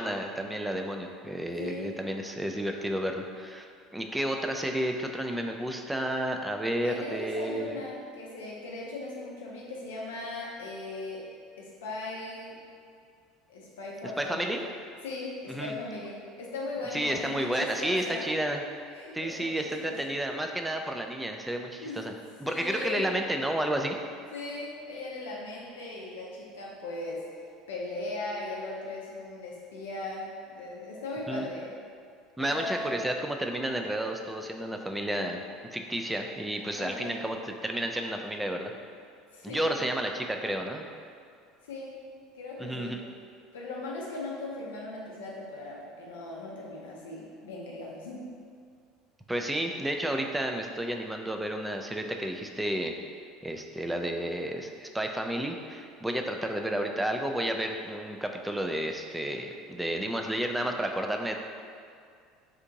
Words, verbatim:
también la demonio, que también es, es divertido verlo. ¿Y qué otra serie, qué otro anime me gusta? A ver, Eh, hay de... una que, se, que de hecho me hace mucho a mí, que se llama eh, Spy, Spy ¿Spy Family? Family? Sí, Spy Ujú. Family. Está muy Sí, buena, está muy es buena, sí, está graciosa. chida. Sí, sí, está entretenida, más que nada por la niña, se ve muy chistosa. Porque creo que lee la Sí, mente, ¿no? O algo así. sí, ella lee la mente y la chica pues pelea y el otro es un espía. Eh, Está muy Ujú. padre. Me da mucha Ah, curiosidad cómo terminan enredados todos siendo una familia ficticia y pues al fin y al cabo te- terminan siendo una familia de verdad. Yor se sí, llama la chica, creo, ¿no? sí, creo que Ujú, ujú. sí. Pero lo malo es que no confirmaron la tercera temporada porque no, no terminó así, bien que digamos. Pues sí, de hecho ahorita me estoy animando a ver una serie ahorita que dijiste, este, la de Spy Family. Voy a tratar de ver ahorita algo, voy a ver un capítulo de este de Demon Slayer nada más para acordarme